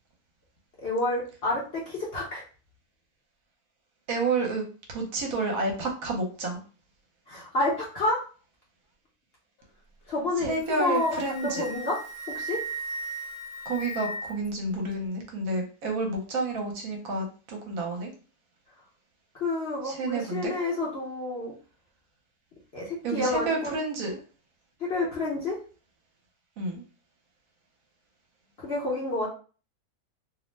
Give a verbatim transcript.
애월 아르떼 키즈파크. 애월읍 도치돌 알파카 목장. 알파카? 저번에 새별 프렌즈 거긴가? 혹시? 거기가 거긴진 모르겠네. 근데 애월 목장이라고 치니까 조금 나오네. 그 뭐 세네 군데? 실내에서도 여기 새별 프렌즈. 새별 프렌즈? 응. 그게 거긴 것 같아.